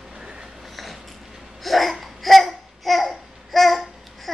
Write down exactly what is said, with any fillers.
(no speech)